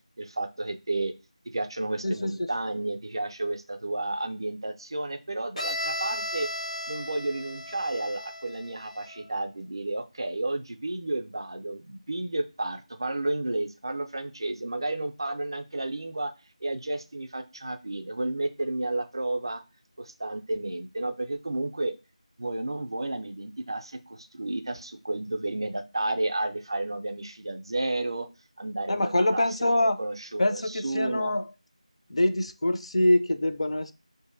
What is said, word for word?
del fatto che te ti piacciono queste sì, sì, montagne, sì. ti piace questa tua ambientazione, però dall'altra parte non voglio rinunciare a, a quella mia capacità di dire ok, oggi piglio e vado, piglio e parto, parlo inglese, parlo francese, magari non parlo neanche la lingua e a gesti mi faccio capire, quel mettermi alla prova costantemente, no? Perché comunque vuoi o non vuoi la mia identità si è costruita su quel dovermi adattare a rifare nuovi amici da zero, andare eh, ma quello penso, penso che siano dei discorsi che debbano